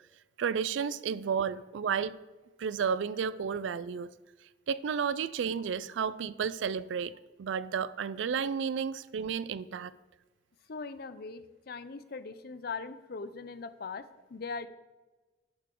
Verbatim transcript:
Traditions evolve while preserving their core values. Technology changes how people celebrate, but the underlying meanings remain intact. So, in a way, Chinese traditions aren't frozen in the past, they are